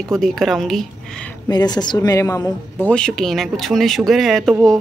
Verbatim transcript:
को देकर आऊँगी। मेरे ससुर मेरे मामू बहुत शौकीन है, कुछ उन्हें शुगर है तो वो